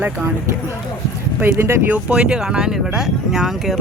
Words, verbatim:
കാണിക്കും. അപ്പോൾ ഇതിൻ്റെ വ്യൂ പോയിൻ്റ് കാണാൻ ഇവിടെ ഞാൻ കയറി